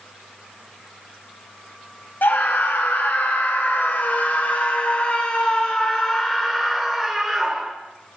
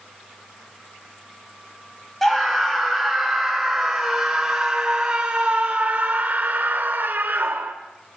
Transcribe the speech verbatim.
(no speech)